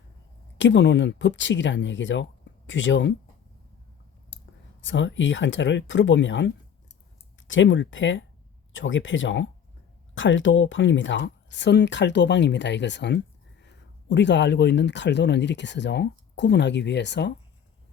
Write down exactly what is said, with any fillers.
기본어는 법칙이라는 얘기죠. 규정. 그래서 이 한자를 풀어보면 재물패, 조개패죠. 칼도방입니다. 선칼도방입니다. 이것은 우리가 알고 있는 칼도는 이렇게 쓰죠. 구분하기 위해서